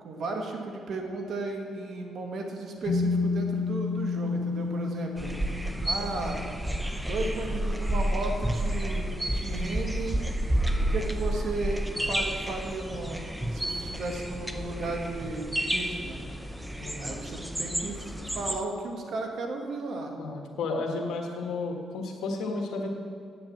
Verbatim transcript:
com vários tipos de pergunta em, em momentos específicos dentro do, do jogo, entendeu? Por exemplo, ah, hoje quando eu digo uma moto de rende, o que é que você faria se estivesse no lugar de vítima? Aí você tem que falar o que os caras querem ouvir lá. Tipo, agir mais como, como se fosse realmente na vida